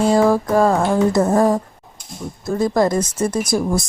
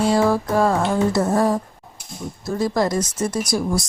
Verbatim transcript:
ఒక ఆవిడ బుద్ధుడి పరిస్థితి చూసి